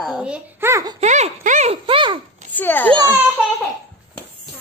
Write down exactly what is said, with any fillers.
Ha, ha, ha, ha. Yeah.